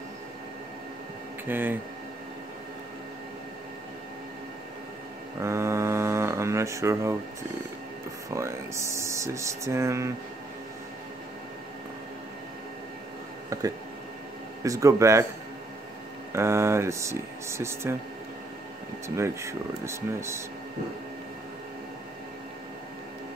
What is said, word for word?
Okay. Uh, I'm not sure how to define system. Okay. Let's go back. Uh, let's see. System. Need to make sure dismiss.